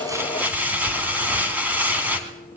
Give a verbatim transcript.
(no speech)